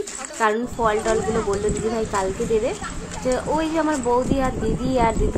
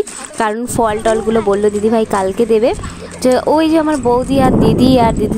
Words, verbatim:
কারণ ফল টলগুলো বললো দিদিভাই কালকে দেবে। যে ওই যে আমার বৌদি আর দিদি আর দিদি